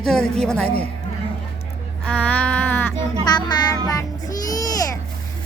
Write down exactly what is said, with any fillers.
เจอที่วันไหนเนี่ยอ่าประมาณวันที่